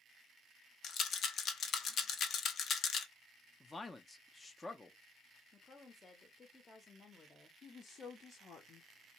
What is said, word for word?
Violence. Struggle. McClellan said that fifty thousand men were there. He was so disheartened.